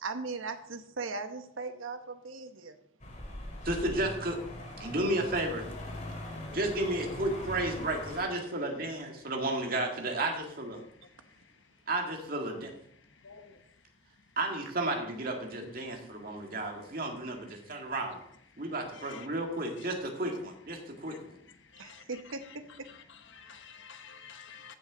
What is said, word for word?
I mean, I just say, I just thank God for being here. Sister Jessica, do me a favor. Just give me a quick praise break, because I just feel a dance for the woman of God today. I just feel a, I just feel a dance. I need somebody to get up and just dance for the woman of God. If you don't do nothing, just turn around. We about to pray real quick. Just a quick one. Just a quick one.